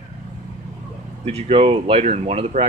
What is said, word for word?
Did you go lighter in one of the practices?